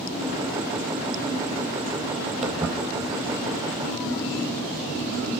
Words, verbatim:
(no speech)